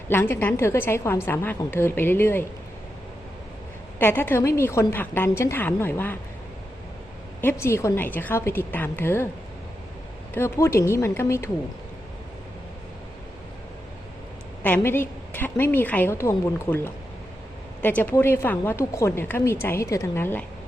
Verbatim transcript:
หลังจากนั้นเธอก็ใช้ความสามารถของเธอไปเรื่อยๆแต่ถ้าเธอไม่มีคนผลักดันฉันถามหน่อยว่า เอฟ ซี คนไหนจะเข้าไปติดตามเธอเธอพูดอย่างนี้มันก็ไม่ถูกแต่ไม่ได้ไม่มีใครเขาทวงบุญคุณหรอกแต่จะพูดให้ฟังว่าทุกคนเนี่ยเขามีใจให้เธอทั้งนั้นแหละ